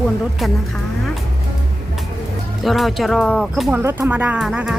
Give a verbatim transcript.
ขบวนรถกันนะคะเดี๋ยวเราจะรอขบวนรถธรรมดานะคะ